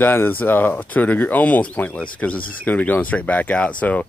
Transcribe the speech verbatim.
done is uh, to a degree almost pointless because it's just going to be going straight back out. So